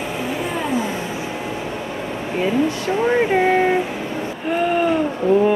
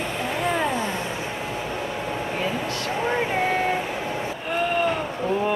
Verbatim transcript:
Ah, getting shorter. Oh.